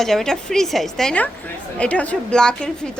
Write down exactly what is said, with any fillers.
যাবে। এটা free size তাই না? এটা হচ্ছে ব্ল্যাকের ভিতরে